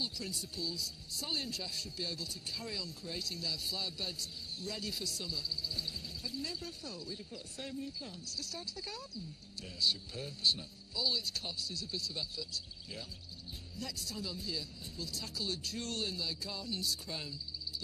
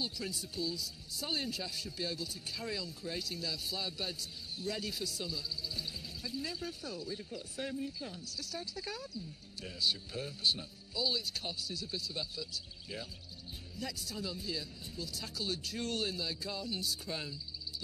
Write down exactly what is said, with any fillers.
Principles, Sally and Jeff should be able to carry on creating their flower beds ready for summer. I'd never have thought we'd have got so many plants just out of the garden. Yeah, superb, isn't it? All it costs is a bit of effort. Yeah. Next time I'm here, we'll tackle a jewel in their garden's crown.